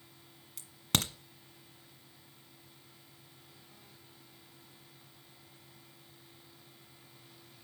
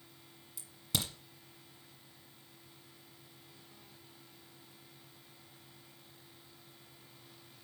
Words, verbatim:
(no speech)